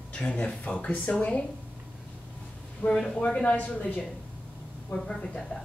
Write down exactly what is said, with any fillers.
Turn their focus away? We're an organized religion. We're perfect at that.